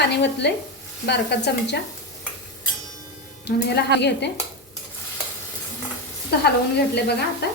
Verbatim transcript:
पाणी ओतले बारका चमचा आणि याला हा घेते हलवून घेतले बघा आता